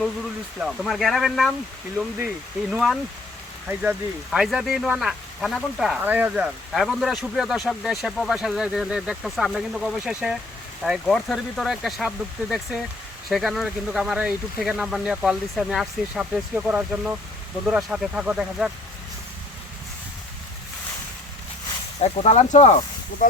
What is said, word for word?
নজরুল ইসলাম। তোমার গ্রামের নাম? ইলমদি। ইনওয়ান? হাইজাদি। হাইজাদি ইনওয়ান। থানা কোনটা? আড়াই হাজার। হ্যাঁ বন্ধুরা, সুপ্রিয় দর্শক, দেশে প্রবাসে দেখতেছো, আমরা কিন্তু অবশেষে গর্তের ভিতরে একটা সাপ ঢুকতে দেখছে, সে কারণে কিন্তু আমার ইউটিউব থেকে নাম্বার নিয়ে কল দিচ্ছে, আমি আসছি সাপ রেস্কিউ করার জন্য। বন্ধুরা সাথে থাকো, দেখা যাক। কোথায় আনছো?